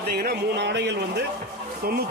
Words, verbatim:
பார்த்தீங்கன்னா மூணு ஆடைகள் வந்து தொண்ணூத்தி